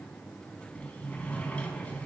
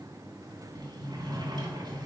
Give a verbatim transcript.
(no speech)